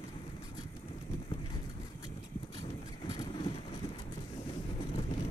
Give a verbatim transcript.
(no speech)